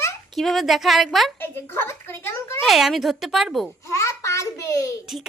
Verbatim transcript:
কিভাবে দেখা আরেকবার? এই যে ঘবত করে কেমন করে? এই আমি ধরতে পারবো? হ্যাঁ পারবে। ঠিক